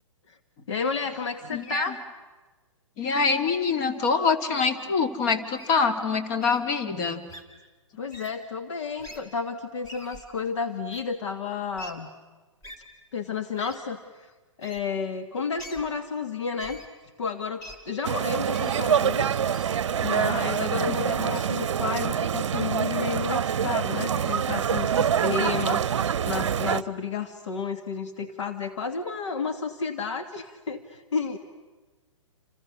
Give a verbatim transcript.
E aí, mulher, como é que você E tá? a- e aí, menina, tô ótima. E tu? Como é que tu tá? Como é que anda a vida? Pois é, tô bem. Tô- tava aqui pensando nas coisas da vida, tava pensando assim, nossa, é, como deve ser morar sozinha, né? Tipo, agora eu já morei um tempo sozinha, mas agora eu morei longe dos meus pais, aí tá ficando quase meio forçado, né? Tipo, entrar assim no sistema, nas, nas obrigações que a gente tem que fazer. É quase uma, uma sociedade